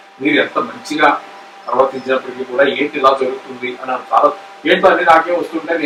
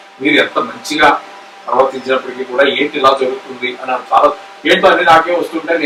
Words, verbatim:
మీరు ఎంత మంచిగా ప్రవర్తించినప్పటికీ కూడా ఏంటి ఇలా జరుగుతుంది అని చాలా ఏంటో అన్ని నాకే వస్తుంటే